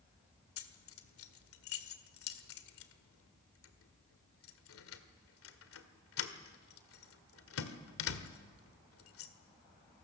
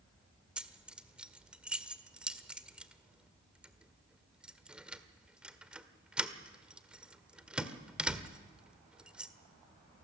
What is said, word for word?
(no speech)